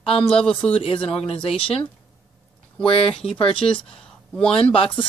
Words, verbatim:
Um, Love of Food is an organization where you purchase one box of